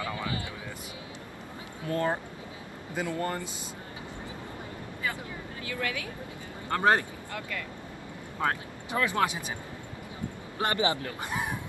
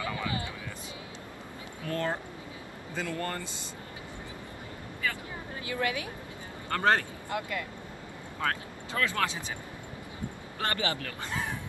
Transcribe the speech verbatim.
I don't want to do this more than once. Yeah. You ready? I'm ready. Okay. All right. George Washington. Blah, blah, blah.